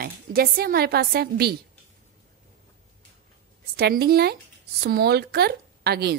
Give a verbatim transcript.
जैसे हमारे पास है B, standing line, small curve, again